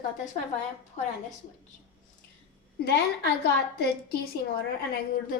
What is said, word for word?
got this by Viant, put on the switch. Then I got the D C motor and I glued the